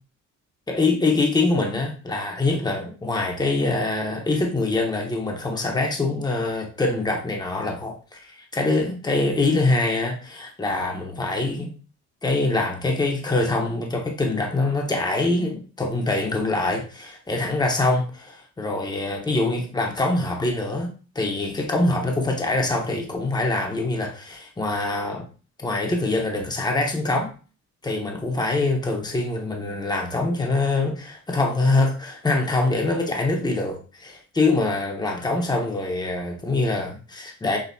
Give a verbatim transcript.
Cái ý ý ý kiến của mình á là thứ nhất là ngoài cái ờ, ý thức người dân là dù mình không xả rác xuống ờ, kênh rạch này nọ là một cái thứ, cái ý thứ hai á là mình phải cái làm cái cái khơi thông cho cái kênh rạch nó nó chảy thuận tiện thuận lợi để thẳng ra sông. Rồi ờ, ví dụ như làm cống hộp đi nữa thì cái cống hộp nó cũng phải chảy ra sông, thì cũng phải làm giống như là ngoài ngoài ý thức người dân là đừng có xả rác xuống cống, thì mình cũng phải thường xuyên mình mình làm cống cho nó nó thông nó hanh thông để nó mới chảy nước đi được. Chứ mà làm cống xong rồi à, cũng như là để